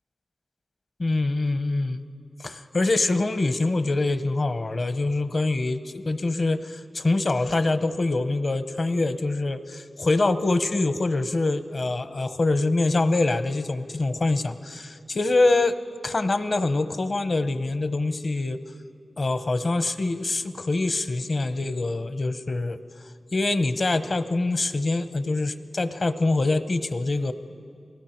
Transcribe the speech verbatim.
嗯嗯嗯。而且时空旅行我觉得也挺好玩儿的，就是关于这个，就是从小大家都会有那个穿越，就是回到过去，或者是呃呃，或者是面向未来的这种这种幻想。其实看他们的很多科幻的里面的东西，呃，好像是是可以实现这个，就是因为你在太空时间，呃，就是在太空和在地球这个。